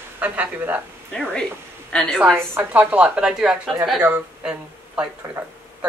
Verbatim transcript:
I'm happy with that. All right. And it Sorry, was... I've talked a lot, but I do actually have good. to go in like twenty-five